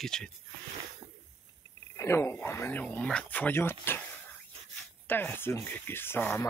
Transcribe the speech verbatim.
kicsit. Jó van, jó, megfagyott. Teszünk egy kis szalmát.